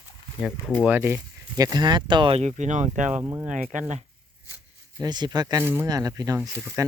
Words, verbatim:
อยากขัวดิอยากหาต่ออยู่พี่น้องแต่ว่าเมื่อยกันเลยเดี๋ยวสิพากันเมื่อแล้วพี่น้องสิพากัน